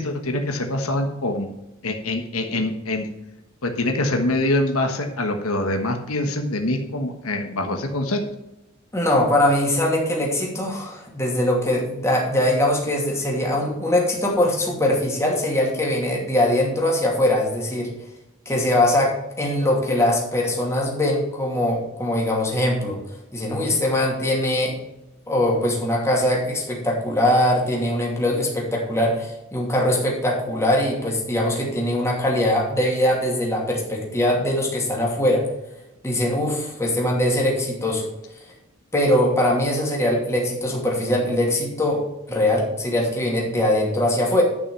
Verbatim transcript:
eso tiene que ser basado en, en, en, en, pues tiene que ser medido en base a lo que los demás piensen de mí como, eh, bajo ese concepto. No, para mí sale que el éxito, desde lo que da- ya digamos que desde- sería un, un éxito por superficial, sería el que viene de adentro hacia afuera, es decir, que se basa en lo que las personas ven como, como digamos, ejemplo. Dicen, uy, este man tiene o, pues una casa espectacular, tiene un empleo espectacular y un carro espectacular y pues digamos que tiene una calidad de vida desde la perspectiva de los que están afuera. Dicen, uff, este man debe ser exitoso. Pero para mí ese sería el el éxito superficial. El éxito real sería el que viene de adentro hacia afuera.